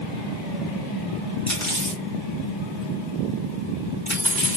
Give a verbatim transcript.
(no speech)